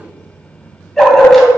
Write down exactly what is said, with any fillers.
(no speech)